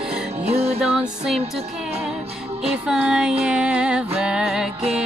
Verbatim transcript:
You don't seem to care if I ever give